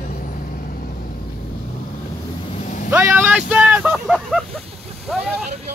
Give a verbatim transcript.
Lan yavaş lan!